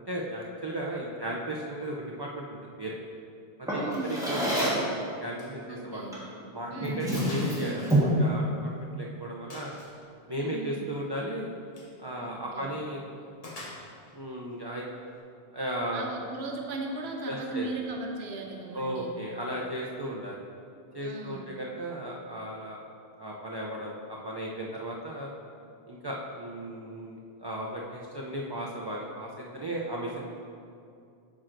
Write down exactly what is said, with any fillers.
అంటే యాక్చువల్‌గా ఈ కాలిక్యులేషన్ అనేది ఒక డిపార్ట్‌మెంట్ ఉంటది వేరే. ప్రతి ఒక్కరికి వాళ్ళు కాలిక్యులేషన్ చేసేవాళ్ళు. మాకేంటంటే మేమే చేయాలి. ఇంకా డిపార్ట్‌మెంట్ లేకపోవడం వల్ల మేమే చేస్తూ ఉండాలి. ఆహ్, ఆ పని హ్మ్. అయి ఆ ఆహ్, ఒక్కరోజు పని కూడా యెస్. తర్వాత యెస్. మీరే కవర్ చేయాలి కాబట్టి. ఓకే. అలా చేస్తూ ఉండాలి. చేస్తూ ఆ! ఉంటే గనక అలా ఆ పని అవ్వడం. ఆ పని అయిపోయిన తర్వాత ఇంకా హ్మ్. ఆ ఒక టెస్ట్ అన్నీ పాస్ అవ్వాలి. పాస్ అయితేనే ఆ మెషిన్